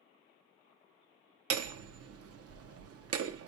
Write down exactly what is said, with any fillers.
(no speech)